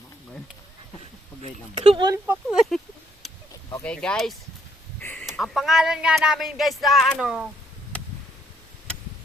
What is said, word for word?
Tumulpak na. Okay guys. Ang pangalan nga namin guys na ano,